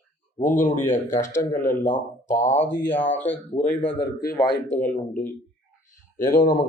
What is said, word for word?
உங்களுடைய கஷ்டங்கள் எல்லாம் பாதியாக குறைவதற்கு வாய்ப்புகள் உண்டு. ஏதோ நமக்கு